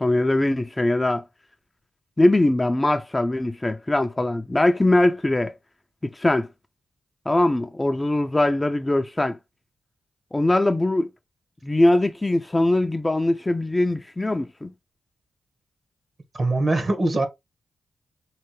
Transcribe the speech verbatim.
ya da Venüs'e ya da ne bileyim ben Mars'a, Venüs'e falan falan. Belki Merkür'e gitsen, tamam mı? Orada da uzaylıları görsen. Onlarla bu dünyadaki insanlar gibi anlaşabileceğini düşünüyor musun? Tamamen uzak.